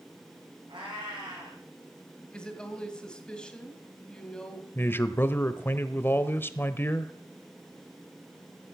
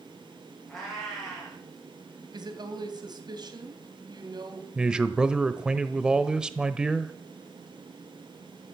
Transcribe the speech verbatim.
Is it only suspicion? You know... Is your brother acquainted with all this, my dear?